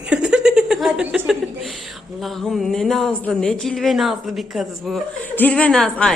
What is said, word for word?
Hadi içeri gidelim. Allah'ım ne nazlı, ne cilve nazlı bir kız bu. Cilve naz.